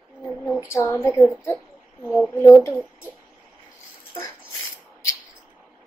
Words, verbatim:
ചാമ്പൊക്കെ എടുത്ത് മുകളിലോട്ട് കുത്തി